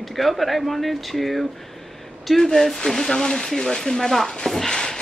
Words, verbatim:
to go, but I wanted to do this because I want to see what's in my box.